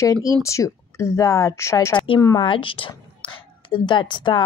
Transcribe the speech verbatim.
into the tribe emerged that the